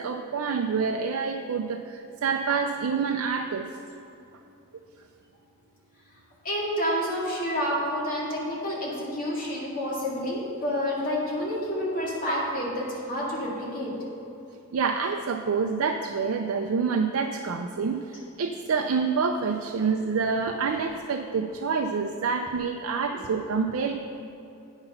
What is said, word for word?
A point where A I could surpass human artists. In terms of sheer output and technical execution, possibly, but the unique human perspective that's hard to replicate. Yeah, I suppose that's where the human touch comes in. It's the imperfections, the unexpected choices that make art so compelling.